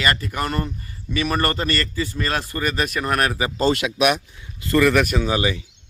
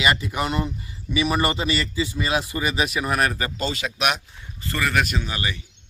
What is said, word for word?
या ठिकाणून मी म्हणलं होतं ना एकतीस मेला सूर्यदर्शन होणार, तर पाहू शकता सूर्यदर्शन झालंय.